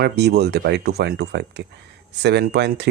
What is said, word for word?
আমরা বি বলতে পারি two point two ফাইভকে। Seven point three